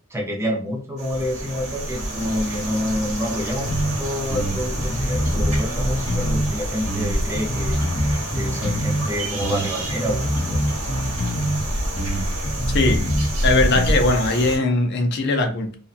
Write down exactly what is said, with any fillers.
chaquetear mucho, como le decimos acá, que es como que no, no apoyamos mucho el producto chileno, sobre todo esta música, porque la gente cree que, que son gente como barribajera o Sí, es verdad que bueno, ahí en, en Chile la cultura